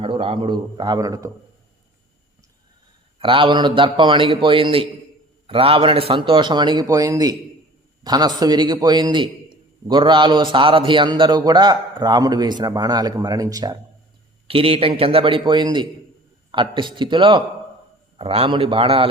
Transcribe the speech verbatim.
అన్నాడు రాముడు రావణుడితో. రావణుడు దర్పం అణిగిపోయింది, రావణుడి సంతోషం అణిగిపోయింది, ధనస్సు విరిగిపోయింది. గుర్రాలు సారథి అందరూ కూడా రాముడు వేసిన బాణాలకు మరణించారు. కిరీటం కింద పడిపోయింది. అట్టి స్థితిలో రాముడి బాణాలు